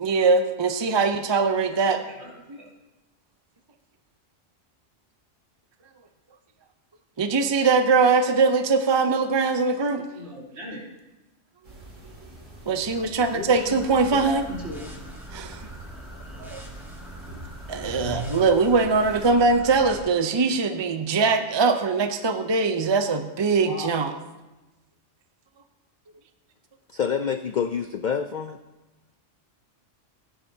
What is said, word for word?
Yeah, and see how you tolerate that. Did you see that girl accidentally took five milligrams in the group? Well, she was trying to take two point five. Uh, look, we waiting on her to come back and tell us, because she should be jacked up for the next couple days. That's a big jump. So that make you go use the bathroom?